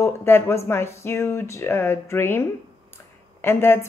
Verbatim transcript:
that was my huge uh, dream, and that's